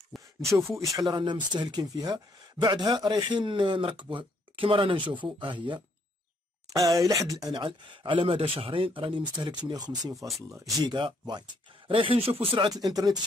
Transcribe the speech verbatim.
نشوفوا شحال رانا مستهلكين فيها. بعدها رايحين نركبوها كما رانا نشوفوا. ها هي آه الى حد الان على مدى شهرين راني مستهلك ثمانية وخمسين فاصلة جيجا بايت. رايحين نشوفوا سرعه الانترنت